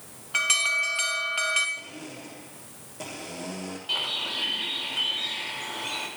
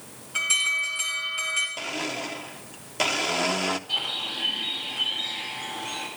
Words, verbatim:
(no speech)